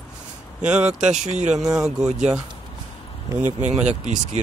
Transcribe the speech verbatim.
Jövök testvérem, ne aggódja. Mondjuk még megyek Piszkire.